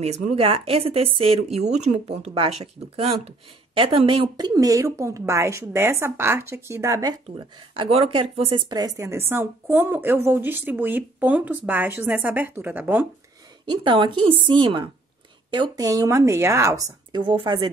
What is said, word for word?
mesmo lugar. Esse terceiro e último ponto baixo aqui do canto é também o primeiro ponto baixo dessa parte aqui da abertura. Agora, eu quero que vocês prestem atenção como eu vou distribuir pontos baixos nessa abertura, tá bom? Então, aqui em cima, eu tenho uma meia alça. Eu vou fazer